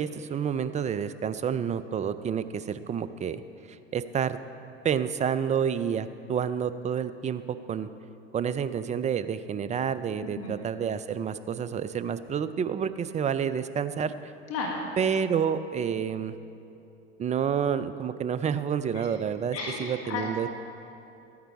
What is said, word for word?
Este es un momento de descanso, no todo tiene que ser como que estar pensando y actuando todo el tiempo con con esa intención de de generar, de de Ujú. tratar de hacer más cosas o de ser más productivo, porque se vale descansar, pero, em, no, como que no me ha funcionado. La verdad es que sigo Ah, teniendo